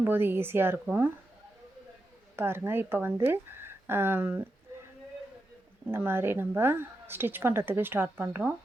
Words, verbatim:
போது ஈஸியாக இருக்கும். பாருங்கள், இப்போ வந்து இந்த மாதிரி நம்ம ஸ்டிச் பண்ணுறதுக்கு ஸ்டார்ட் பண்ணுறோம்.